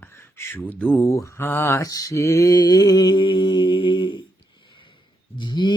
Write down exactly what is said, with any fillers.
শুধু হাসে।